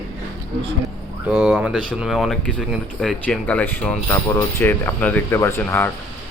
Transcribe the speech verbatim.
তো আমাদের শোরুমে অনেক কিছু কিন্তু চেন কালেকশন, তারপর হচ্ছে আপনারা দেখতে পাচ্ছেন হার,